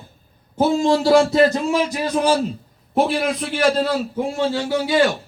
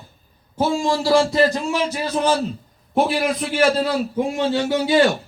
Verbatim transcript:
공무원들한테 정말 죄송한 고개를 숙여야 되는 공무원 연금개혁,